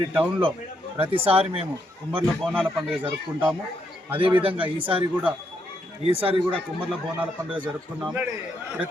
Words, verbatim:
ఈ టౌన్లో ప్రతిసారి మేము కుమ్మర్ల బోనాల పండుగ జరుపుకుంటాము. అదేవిధంగా ఈసారి కూడా ఈసారి కూడా కుమ్మర్ల బోనాల పండుగ జరుపుకున్నాము.